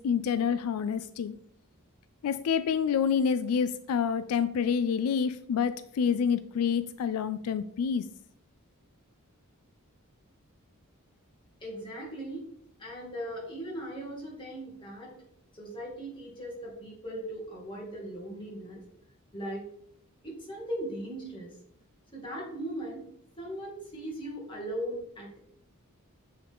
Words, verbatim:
internal honesty. Escaping loneliness gives a temporary relief, but facing it creates a long term peace. Exactly. And uh, even I also think that society teaches the people to avoid the loneliness like it's something dangerous. So that moment someone sees you alone at